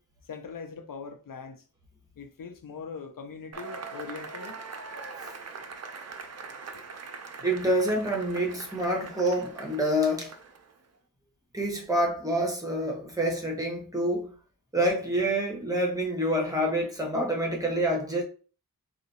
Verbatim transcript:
centralized power plants. It feels more uh, community oriented. It doesn't and make smart home and uh, teach part was uh, fascinating too. Like A I learning your habits and automatically adjust